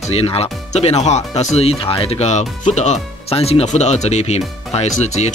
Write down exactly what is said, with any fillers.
直接拿了。这边的话，它是一台这个 Fold 二，三星的 Fold 二折叠屏，它也是直接